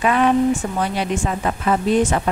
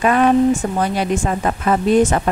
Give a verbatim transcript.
makan, semuanya disantap habis.